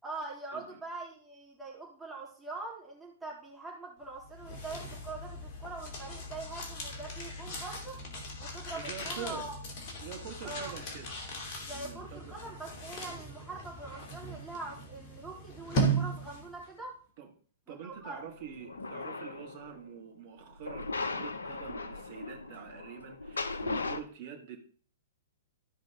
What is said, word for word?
اه يقعدوا بقى ي- يضايقوك بالعصيان، ان انت بيهاجمك بالعصيان وده ياخد الكوره ده ياخد الكوره والفريق ده يهاجم وده فيه جون برضه وتضرب زي كورة الكوره. زي كرة اه القدم كده. زي كرة طب القدم، بس هي المحاربة بالعصيان اللي لها عص- الهوكي دي، وهي كرة صغنونة كده طب طب انت وتبقى. تعرفي تعرفي اللي هو ظهر م- مؤخرا كرة قدم للسيدات تقريبا، وكرة يد